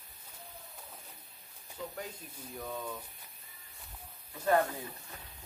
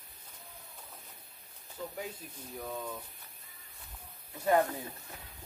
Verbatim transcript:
So basically, y'all, what's happening?